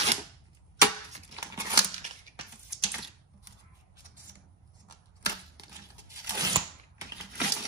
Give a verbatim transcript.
(no speech)